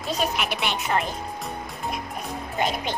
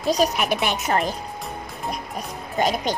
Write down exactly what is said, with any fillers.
This is at the back, sorry. Yeah, let's go at the pic.